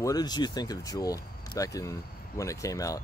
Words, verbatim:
What did you think of Jewel back in when it came out?